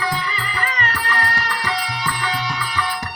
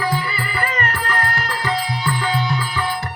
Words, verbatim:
(no speech)